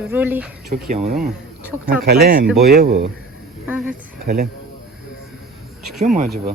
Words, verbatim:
Roli. Çok iyi ama değil mi? Çok tatlı. Ha, kalem, boya bu. Evet. Kalem. Çıkıyor mu acaba?